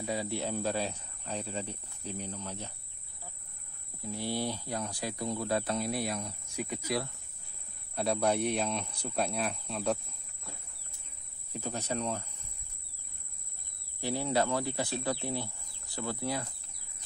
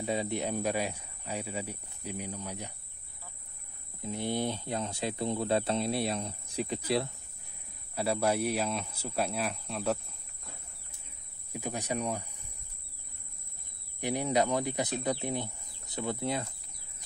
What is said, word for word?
Ada di ember air tadi, diminum aja. Ini yang saya tunggu datang ini yang si kecil. Ada bayi yang sukanya ngedot. Itu kasihan semua. Ini ndak mau dikasih dot ini. Sebetulnya